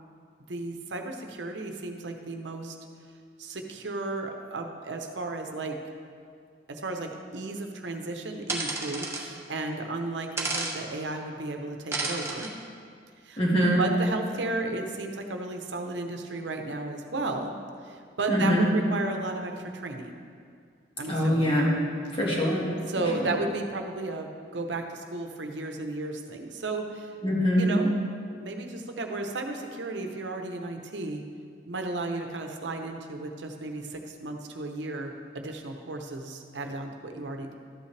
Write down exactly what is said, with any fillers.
the cybersecurity seems like the most secure uh, as far as like as far as like ease of transition into, and unlikelihood that A I would be able to take it over. Mm-hmm. But the healthcare, it seems like a really solid industry right now as well. But that would Mm-hmm. require a lot of extra training, I'm Oh assuming. yeah, for sure. So that would be probably a go back to school for years and years thing. So, you know, Mm-hmm. maybe just look at where cybersecurity, if you're already in I T, might allow you to kind of slide into with just maybe six months to a year additional courses added on to what you already